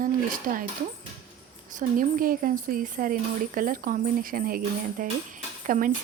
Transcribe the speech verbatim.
ನನಗೆ ಇಷ್ಟ ಆಯಿತು. ಸೊ ನಿಮಗೆ ಹೇಗೆ ಅನಿಸ್ತು ಈ ಸ್ಯಾರಿ ನೋಡಿ, ಕಲರ್ ಕಾಂಬಿನೇಷನ್ ಹೇಗಿದೆ ಅಂತ ಹೇಳಿ ಕಮೆಂಟ್ಸ್